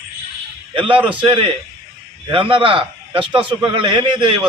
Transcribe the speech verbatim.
ಎಲ್ಲರೂ ಸೇರಿ ಜನರ ಕಷ್ಟ ಸುಖಗಳು ಏನಿದೆ ಇವತ್ತು